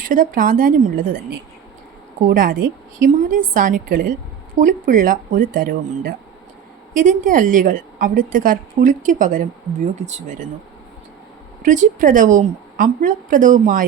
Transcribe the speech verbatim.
ഔഷധ പ്രാധാന്യമുള്ളത് തന്നെ. കൂടാതെ ഹിമാലയ സാനുക്കളിൽ പുളിപ്പുള്ള ഒരു തരവുമുണ്ട്. ഇതിൻ്റെ അല്ലികൾ അവിടുത്തുകാർ പുളിക്ക് പകരം ഉപയോഗിച്ചു വരുന്നു. രുചിപ്രദവും അമ്ലപ്രദവുമായ